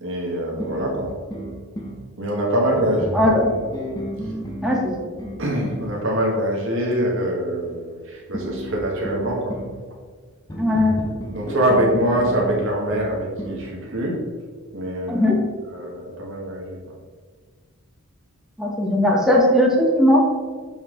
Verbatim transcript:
Et euh, voilà quoi. Oui, on a pas mal voyagé. Ah, ah c'est ça. On a pas mal voyagé, euh, ça se fait naturellement quoi. Ouais. Donc soit avec moi, soit avec leur mère avec qui je suis plus, mais euh, mm-hmm. euh, pas mal voyagé quoi. Ah, c'est génial. Ça, c'est le truc qui manque.